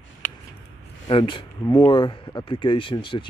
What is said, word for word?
and more applications that